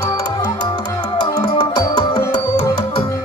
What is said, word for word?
(no speech)